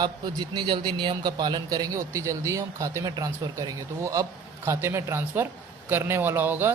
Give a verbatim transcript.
आप जितनी जल्दी नियम का पालन करेंगे उतनी जल्दी हम खाते में ट्रांसफ़र करेंगे। तो वो अब खाते में ट्रांसफ़र करने वाला होगा।